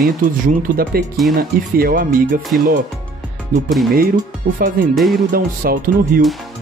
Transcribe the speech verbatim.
junto da pequena e fiel amiga Filó. No primeiro, o fazendeiro dá um salto no rio